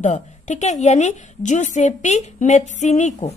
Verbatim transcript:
The, ठीक है, यानी जुसेप्पी मैत्सिनी को।